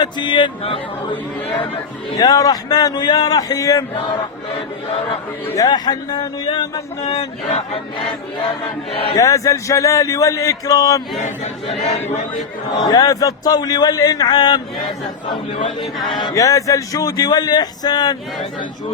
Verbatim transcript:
يا رحمن يا رحيم يا حنان يا منان يا ذا الجلال والإكرام يا ذا الطول والإنعام يا ذا الجود والإحسان